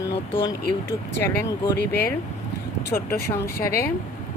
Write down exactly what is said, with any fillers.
নতুন YouTube channel গরিবের ছোট্ট সংসারে